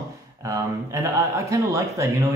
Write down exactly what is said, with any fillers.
Um, and I, I kind of like that, you know,